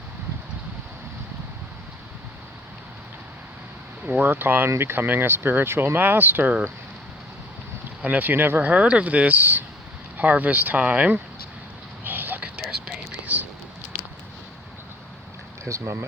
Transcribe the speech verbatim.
work on becoming a spiritual master. And if you never heard of this harvest time, oh look at there's babies. There's mama